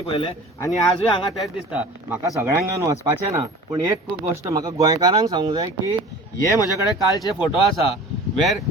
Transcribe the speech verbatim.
पळयलें आनी आजूय हांगा तेच दिसता. म्हाका सगळ्यांक घेवन वचपाचें ना, पूण एक गोश्ट म्हाका गोंयकारांक सांगूंक जाय की हे म्हजे कडेन कालचे फोटो आसा वेर